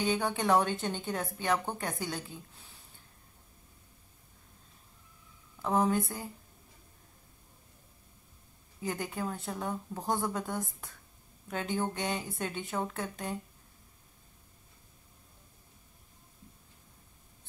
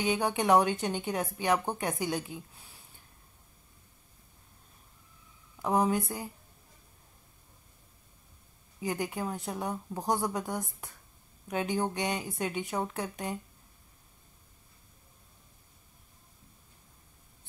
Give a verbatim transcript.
बताइएगा कि लाहौरी चने की रेसिपी आपको कैसी लगी। अब हम इसे, ये देखें माशाल्लाह बहुत ज़बरदस्त रेडी हो गए हैं। इसे डिश आउट करते हैं।